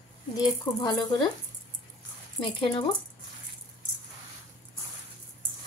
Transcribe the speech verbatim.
দিয়ে খুব ভালো করে মেখে নেব।